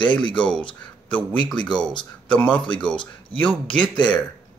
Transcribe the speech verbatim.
daily goals, the weekly goals, the monthly goals. You'll get there.